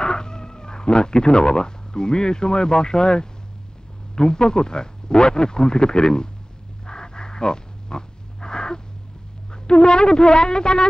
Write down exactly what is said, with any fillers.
না কিছু না বাবা। তুমি এই সময় বাসায়? টুম্পা কোথায়? ও এখন স্কুল থেকে ফেরেনি। তুমি আমাকে ধরে আনলে কেন?